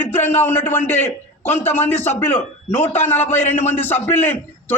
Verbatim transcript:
దరిద్రంగా ఉన్నటువంటి కొంతమంది సభ్యులు నూట నలభై రెండు మంది సభ్యుల్ని